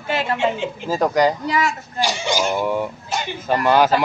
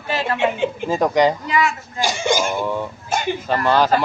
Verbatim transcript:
Toke kamay. Ini toke? Iya, toke. Oh, sama sama